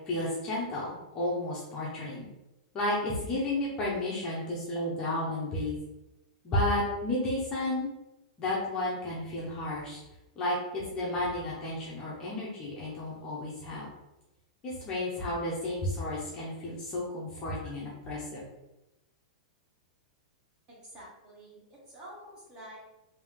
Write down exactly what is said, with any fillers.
feels gentle, almost nurturing. Like it's giving me permission to slow down and breathe. But midday sun, that one can feel harsh, like it's demanding attention or energy I don't always have. It's strange how the same source can feel so comforting and oppressive. Exactly. It's almost like